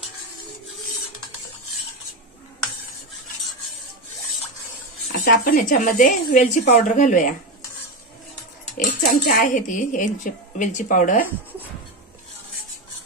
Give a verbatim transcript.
आता आपण ह्याच्यामध्ये वेलची पावडर घालूया. एक चमचा आहे ती वेलची पावडर.